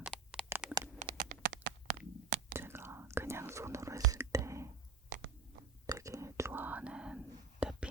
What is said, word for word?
제가 그냥 손으로 했을 때 되게 좋아하는